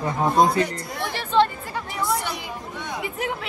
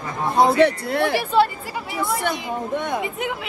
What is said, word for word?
好的，我就说你这个没有问题，你这个没。